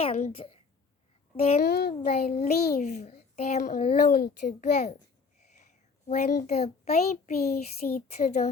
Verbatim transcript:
And then they leave them alone to grow. When the baby sees to the